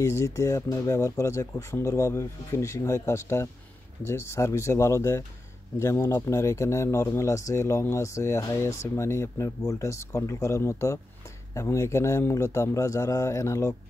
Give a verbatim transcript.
ইজিতে আপনার ব্যবহার করা যায়, খুব সুন্দরভাবে ফিনিশিং হয় কাজটা, যে সার্ভিসে ভালো দেয়। যেমন আপনার এখানে নর্মাল আছে, লং আছে, হাই আছে, মানে আপনার ভোল্টেজ কন্ট্রোল করার মতো। এবং এখানে মূলত আমরা যারা অ্যানালগ